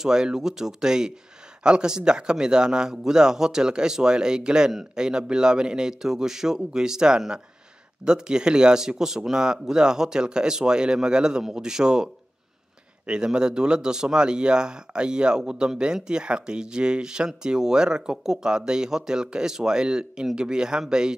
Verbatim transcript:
Israel lagu toogtay halka saddex ka mid ahna gudaha hotelka Israel ay galeen ayna bilaabeen inay toogasho u geystaan dadkii xilligaasi ku sugnaa gudaha hotelka Israel ee magaalada Muqdisho. ciidamada dawladda Soomaaliya ayaa ugu dambeyntii xaqiijiyay shantii weerarka ku qaaday hotelka Israel in gabi ahaanba ay